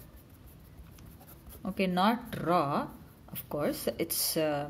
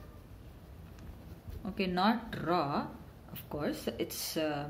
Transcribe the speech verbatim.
Okay, not raw, of course. It's uh,